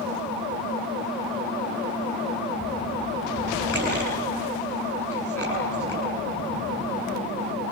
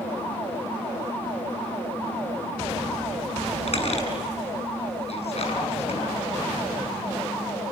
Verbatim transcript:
(no speech)